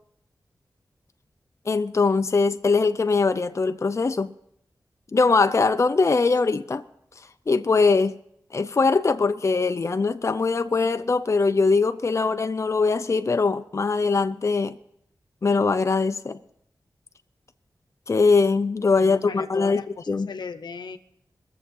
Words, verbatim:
Entonces, él es el que me llevaría todo el proceso. Yo me voy a quedar donde ella ahorita. Y pues es fuerte porque Elías no está muy de acuerdo, pero yo digo que él ahora él no lo ve así, pero más adelante me lo va a agradecer. Que yo haya tomado Ojalá la todas las cosas se decisión. les den